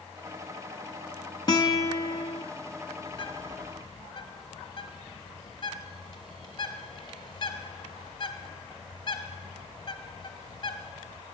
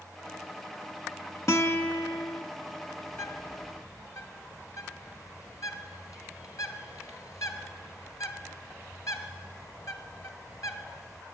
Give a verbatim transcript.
(no speech)